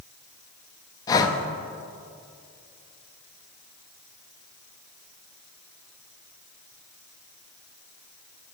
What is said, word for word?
(no speech)